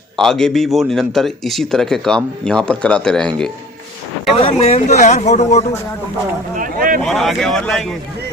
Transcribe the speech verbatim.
आगे भी वो निरंतर इसी तरह के काम यहाँ पर कराते रहेंगे। नेम दो यार, फोटो वोटो और आगे और लाएंगे।